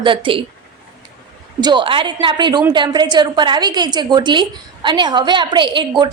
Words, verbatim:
મદદથી જો આ રીતના આપણી રૂમ ટેમ્પરેચર ઉપર આવી ગઈ છે ગોટલી, અને હવે આપણે એક ગોટલી